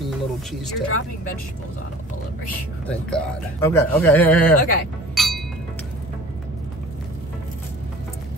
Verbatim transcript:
Little cheese. You're tip. dropping vegetables on all over you. Thank God. Okay, okay, here, here, here. Okay.